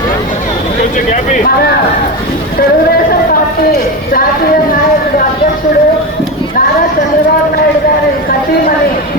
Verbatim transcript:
Telugu Desam party జాతీయ నాయకుడు అధ్యక్షుడు నారా చంద్రబాబు నాయుడు గారి సతీమణి